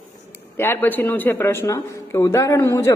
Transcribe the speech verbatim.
ત્યાર પછીનું છે પ્રશ્ન કે ઉદાહરણ મુજબ